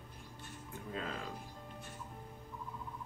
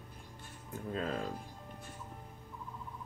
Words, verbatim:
I'm gonna